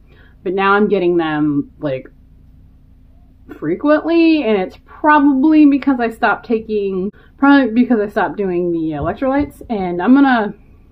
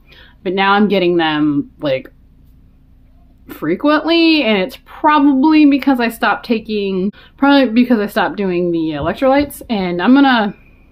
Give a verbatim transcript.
But now I'm getting them like frequently, and it's probably because I stopped taking, probably because I stopped doing the electrolytes, and I'm gonna